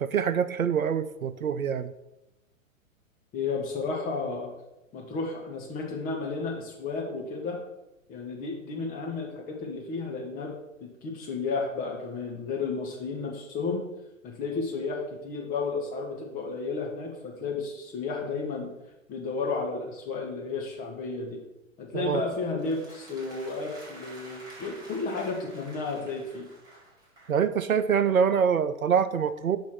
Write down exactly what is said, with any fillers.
ففي حاجات حلوة قوي في مطروح يعني. هي بصراحة مطروح أنا سمعت إنها مليانة أسواق وكده، يعني دي دي من أهم الحاجات اللي فيها، لأنها بتجيب سياح بقى كمان غير المصريين نفسهم. هتلاقي في سياح كتير بقى، والأسعار بتبقى قليلة هناك، فتلاقي السياح دايما بيدوروا على الأسواق اللي هي الشعبية دي. هتلاقي بقى اه، فيها لبس وأكل وكل حاجة بتتمناها هتلاقي فيه. يعني انت شايف يعني لو انا طلعت مطروح